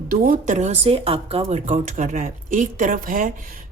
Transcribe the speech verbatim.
दो तरह से आपका वर्कआउट कर रहा है। एक तरफ है